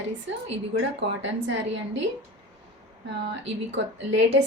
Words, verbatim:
శారీస్ ఇది కూడా కాటన్ శారీ అండి. ఇవి కొత్త లేటెస్ట్